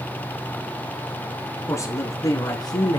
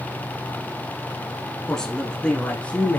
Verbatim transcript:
Of course, a little thing right here.